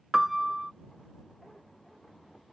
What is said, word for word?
(no speech)